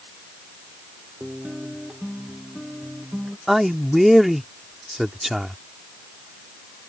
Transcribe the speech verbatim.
"I am weary," said the child.